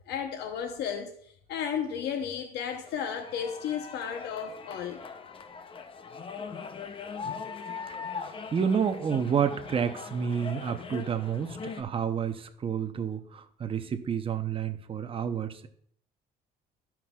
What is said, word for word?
and ourselves, and really that's the tastiest part of all. You know uh, what cracks me up to the most? Uh, How I scroll through recipes online for hours